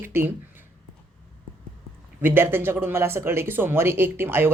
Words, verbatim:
team विद्यार्थ्यांच्याकडून मला असं कळलं की सोमवारी एक टीम आयोगा